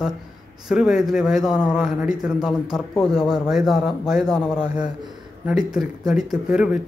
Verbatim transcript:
சிறு வயதிலே வயதானவராக நடித்திருந்தாலும் தற்போது அவர் வயதார வயதானவராக நடித்திரு நடித்து பெரு